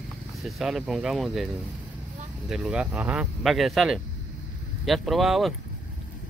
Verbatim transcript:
Se sale, pongamos del, del lugar. Ajá, va que sale. ¿Ya has probado vos?